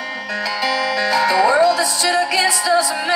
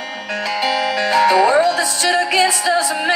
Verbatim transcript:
The world that stood against us